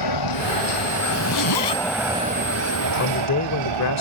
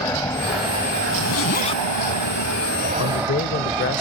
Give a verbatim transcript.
On the day when the grass